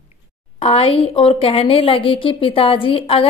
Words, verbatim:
आई और कहने लगी कि पिताजी, अगर